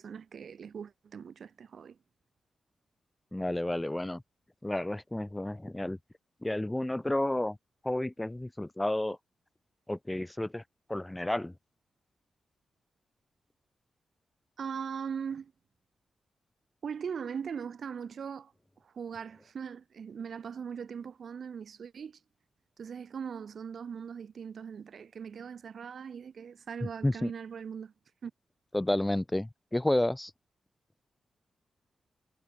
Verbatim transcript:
personas que les guste mucho este hobby. Vale, vale, bueno, la verdad es que me suena genial. ¿Y algún otro hobby que hayas disfrutado o que disfrutes por lo general? Am, Últimamente me gusta mucho jugar. Me la paso mucho tiempo jugando en mi Switch. Entonces es como son dos mundos distintos entre que me quedo encerrada y de que salgo a caminar por el mundo. Totalmente. ¿Qué juegas?